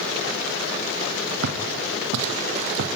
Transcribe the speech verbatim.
(no speech)